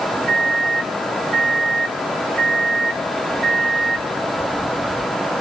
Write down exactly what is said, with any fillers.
(no speech)